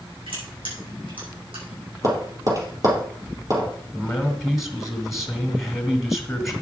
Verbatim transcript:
The mouthpiece was of the same heavy description.